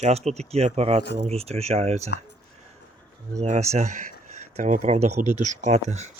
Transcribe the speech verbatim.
Часто такі апарати вам зустрічаються. Зараз я треба, правда, ходити шукати